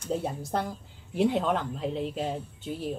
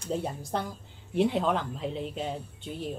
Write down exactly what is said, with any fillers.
你人生演戲可能唔係你嘅主要。